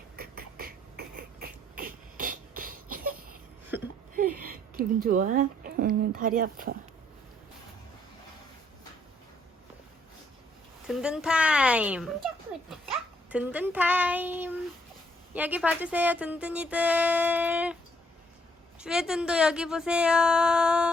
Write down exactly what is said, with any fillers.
기분 좋아? 응, 다리 아파. 든든 타임. 든든 타임. 여기 봐주세요, 든든이들. 주혜든도 여기 보세요.